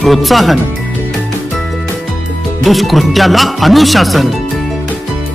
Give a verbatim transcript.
प्रोत्साहन, दुष्कृत्याला अनुशासन,